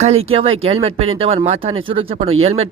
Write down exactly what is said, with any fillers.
ખાલી કહેવાય કે હેલ્મેટ પહેરીને તમારા માથાને સુરક્ષા, પણ હેલ્મેટ